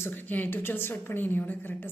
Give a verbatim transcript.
so என் YouTube channel start பண்ணி என்னையோட கரெக்டாக